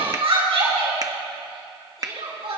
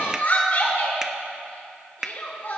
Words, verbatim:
(no speech)